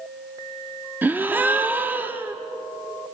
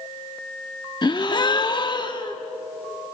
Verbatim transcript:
(no speech)